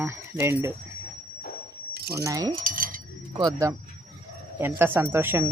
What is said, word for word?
రెండు ఉన్నాయి. కొద్దాం. ఎంత సంతోషంగా